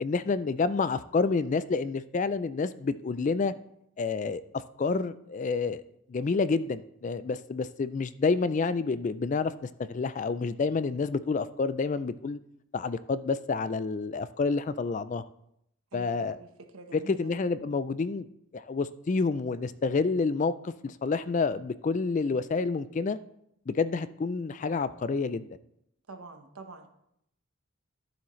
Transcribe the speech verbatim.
إن إحنا نجمّع أفكار من الناس، لإن فعلًا الناس بتقول لنا آآ أفكار آآ جميلة جدًا، آآ بس بس مش دايمًا يعني ب ب بنعرف نستغلّها، أو مش دايمًا الناس بتقول أفكار، دايمًا بتقول تعليقات بس على الأفكار اللي إحنا طلّعناها. أيوه، أيوه، فكرة ففكرة إن جميلة. إحنا نبقى موجودين وسطيهم ونستغل الموقف لصالحنا بكل الوسائل الممكنة، بجد هتكون حاجة عبقرية جدًا. طبعًا، طبعًا.